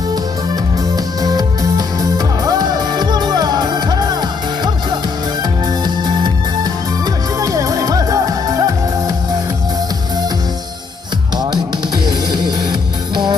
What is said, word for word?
(no speech)